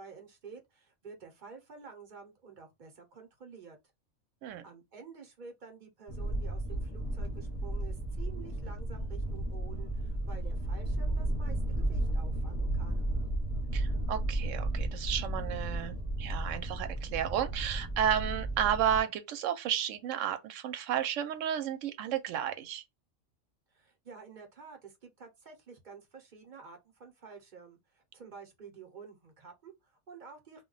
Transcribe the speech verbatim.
entsteht, wird der Fall verlangsamt und auch besser kontrolliert. Hm. Am Ende schwebt dann die Person, die aus dem Flugzeug gesprungen ist, ziemlich langsam Richtung Boden, weil der Fallschirm das meiste Gewicht auffangen kann. Okay, okay, das ist schon mal eine ja, einfache Erklärung. Ähm, aber gibt es auch verschiedene Arten von Fallschirmen oder sind die alle gleich? Ja, in der Tat, es gibt tatsächlich ganz verschiedene Arten von Fallschirmen. Zum Beispiel die runden Kappen und auch die